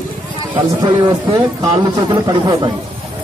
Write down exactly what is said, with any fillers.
కలిసిపోయి వస్తే కాళ్ళు చేతులు పడిపోతాయి.